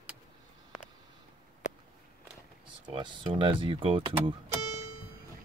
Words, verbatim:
So as soon as you go to